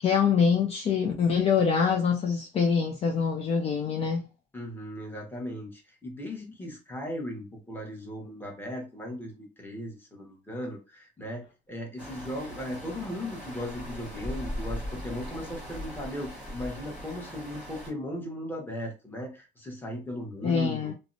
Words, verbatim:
realmente melhorar as nossas experiências no videogame, né? Uhum, exatamente. E desde que Skyrim popularizou o mundo aberto, lá em dois mil e treze, se eu não me engano, né? É, esses jogos, é, todo mundo que gosta de videogame, que gosta de Pokémon, começou a se perguntar, meu, imagina como seria um Pokémon de mundo aberto, né? Você sair pelo mundo, É.